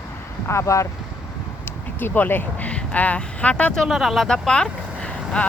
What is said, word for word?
আবার কি বলে হাঁটা চলার আলাদা পার্ক,